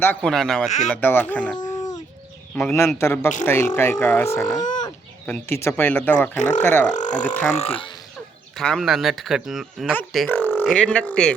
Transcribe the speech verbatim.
दाखवून आणावा तिला दवाखाना, मग नंतर बघता येईल काय का असं ना, पण तिचा पहिला दवाखाना करावा. अगं थांब की, थांब ना नटखट नकटे, हे नकटे